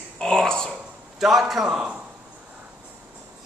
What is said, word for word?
Awesome. Dot com.